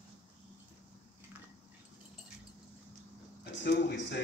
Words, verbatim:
Until we say